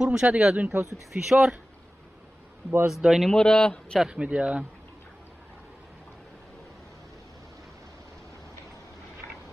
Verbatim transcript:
پر میشه دیگه. از اون توسط فشار باز داینامو را چرخ میده.